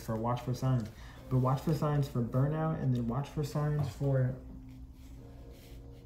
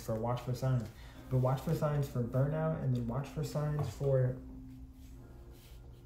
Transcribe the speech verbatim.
for watch for signs. But watch for signs for burnout, and then watch for signs for